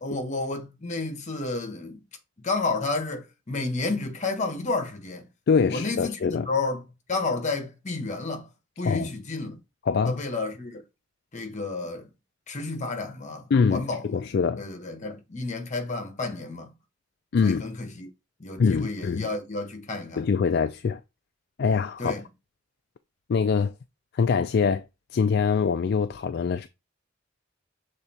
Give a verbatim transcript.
我我我那次刚好它是每年只开放一段儿时间，对，我那是的，次去的时是的。候刚好在闭园了，不允哦，许进了。好吧。它为了是这个持续发展嘛，嗯，是的，环保嘛，是的。对对对，它一年开放半年嘛，所以嗯很可惜，有机会也嗯嗯，要要去看一看。有机会再去。哎呀，好对，吧，那个很感谢今天我们又讨论了